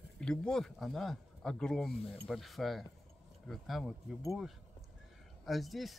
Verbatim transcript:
любовь, она огромная, большая. Вот там вот любовь. А здесь